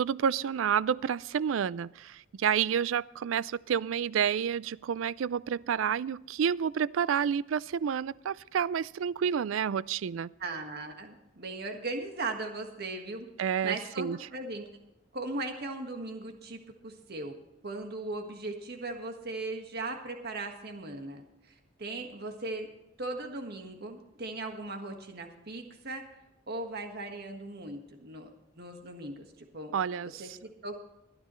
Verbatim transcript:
Tudo porcionado pra semana. E aí eu já começo a ter uma ideia de como é que eu vou preparar e o que eu vou preparar ali pra semana pra ficar mais tranquila, né, a rotina. Ah, bem organizada você, viu. É, Mas sim. conta pra gente, como é que é um domingo típico seu? Quando o objetivo é você já preparar a semana. Tem você todo domingo tem alguma rotina fixa ou vai variando muito no nos domingos? Tipo, Olha, você s citou